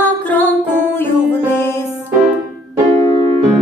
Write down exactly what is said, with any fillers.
крокую вниз.